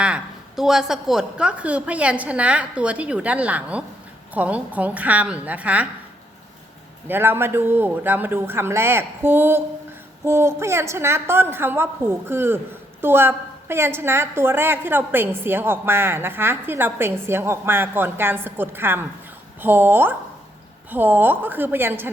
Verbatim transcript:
ตัวสะกดก็คือพยัญชนะตัวที่อยู่ด้านหลังของของคำนะคะเดี๋ยวเรามาดูเรามาดูคำแรกผูกผูกพยัญชนะต้นคำว่าผูกคือตัวพยัญชนะตัวแรกที่เราเปล่งเสียงออกมานะคะที่เราเปล่งเสียงออกมาก่อนการสะกดคำผอผอก็คือพยัญชนะ